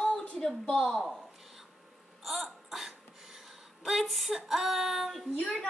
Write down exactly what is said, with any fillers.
Go to the ball. Uh, but, um... You're not...